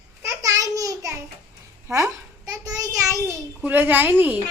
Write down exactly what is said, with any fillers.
হ্যাঁ খুলে যায়নি